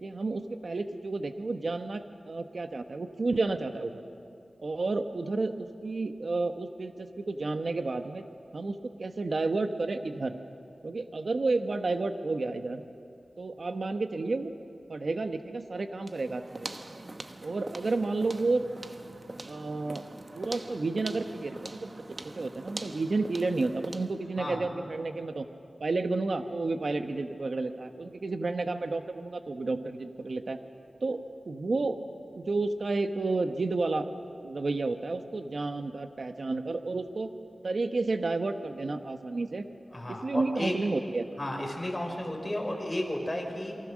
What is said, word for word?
कि हम उसके पहले चीज़ों को देखें, वो जानना अ, क्या चाहता है, वो क्यों जाना चाहता है उधर, और उधर उसकी अ, उस दिलचस्पी को जानने के बाद में हम उसको कैसे डाइवर्ट करें इधर, क्योंकि अगर वो एक बार डाइवर्ट हो गया इधर, तो आप मान के चलिए वो पढ़ेगा लिखेगा सारे काम करेगा अच्छे से। और अगर मान लो वो अ, पूरा उसका विजन अगर क्लियर है, तो बच्चे छोटे होते हैं ना, उनका विजन क्लियर नहीं होता, बस उनको किसी ने कह दिया, उनके फ्रेंड ने कि मैं तो पायलट बनूंगा, तो वो भी पायलट की जिद पकड़ लेता है, उनके किसी फ्रेंड ने कहा मैं डॉक्टर बनूंगा, तो वो भी डॉक्टर की जिद पकड़ लेता है। तो वो जो उसका एक जिद वाला रवैया होता है, उसको जान कर पहचान कर और उसको तरीके से डाइवर्ट कर देना आसानी से, हाँ इसलिए और उनकी काउंसलिंग होती है। एक हाँ इसलिए काउंसलिंग होती है, और एक होता है कि